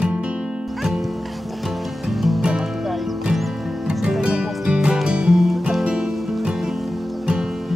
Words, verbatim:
(no speech)